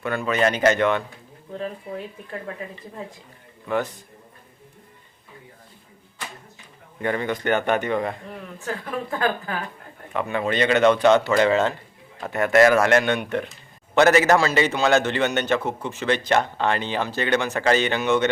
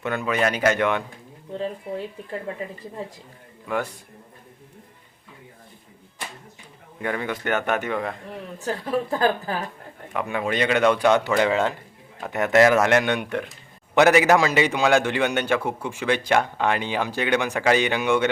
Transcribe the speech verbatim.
पुरणपोळी आणि काय जेवण? पुरणपोळी, तिखट बटाट्याची भाजी. बस. गरमी कसली जाता ती बघा. आपण होळीकडे जाऊचं आहात थोड्या वेळान. आता ह्या तयार झाल्यानंतर परत एकदा मंडळी तुम्हाला धुलीवंदनच्या खूप खूप शुभेच्छा. आणि आमच्या इकडे पण सकाळी रंग वगैरे